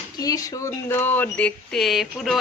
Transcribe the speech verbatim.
কি সুন্দর দেখতে, পুরো